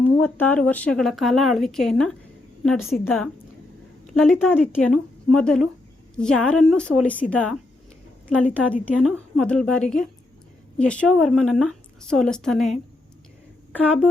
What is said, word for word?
ಮೂವತ್ತಾರು ವರ್ಷಗಳ ಕಾಲ ಆಳ್ವಿಕೆಯನ್ನು ನಡೆಸಿದ್ದ. ಲಲಿತಾದಿತ್ಯನು ಮೊದಲು ಯಾರನ್ನು ಸೋಲಿಸಿದ? ಲಲಿತಾದಿತ್ಯನು ಮೊದಲ ಬಾರಿಗೆ ಯಶೋವರ್ಮನನ್ನು ಸೋಲಿಸ್ತಾನೆ. ಕಾಬೂಲ್